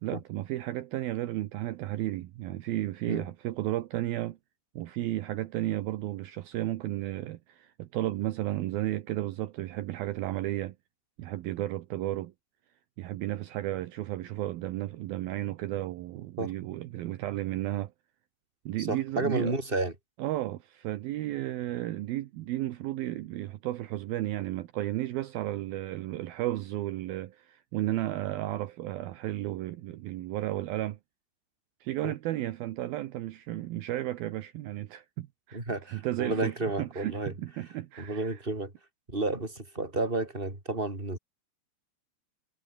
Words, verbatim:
لا، طب ما في حاجات تانية غير الامتحان التحريري، يعني في في في قدرات تانية، وفي حاجات تانية برضو للشخصية. ممكن آه، الطالب مثلا زي كده بالظبط بيحب الحاجات العملية، يحب يجرب تجارب، يحب ينافس حاجة يشوفها بيشوفها قدام نف- قدام عينه كده و- صح. وي- ويتعلم منها. دي دي صح، حاجة دي ملموسة يعني. اه فدي آه، دي دي المفروض يحطوها في الحسبان، يعني ما تقيمنيش بس على ال- ال- الحفظ وال وان انا اعرف احل ب- بالورقة والقلم. في صح. جوانب تانية، فانت لا، انت مش مش عيبك يا باشا يعني. انت انت زي ربنا الفل. يكرمك والله. ربنا يكرمك. لا بس في وقتها بقى كانت طبعا بالنسبة